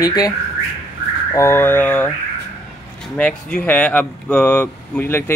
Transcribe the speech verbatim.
ठीक है। और मैक्स जो है अब आ, मुझे लगता है